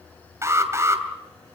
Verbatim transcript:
(no speech)